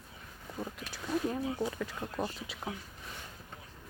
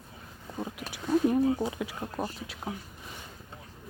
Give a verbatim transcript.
Курточка, не, не курточка, кофточка.